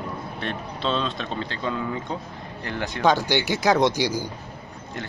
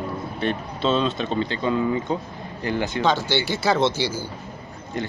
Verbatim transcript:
de todo nuestro comité económico. El, ha sido ¿Parte? ¿Qué cargo tienen?